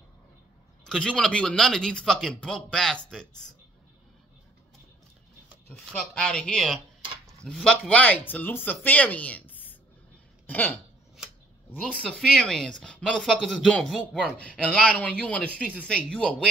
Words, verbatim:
Because you want to be with none of these fucking broke bastards. The fuck out of here. Fuck right. To Luciferians. Luciferians. Motherfuckers is doing root work and lying on you on the streets and say you are witch.